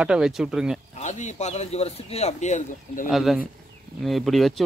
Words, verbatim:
ஆட்ட வச்சு விட்டுருங்க. அது பதினஞ்சு வருஷத்துக்கு அப்படியே இருக்கும். அதாங்க இப்படி வச்சு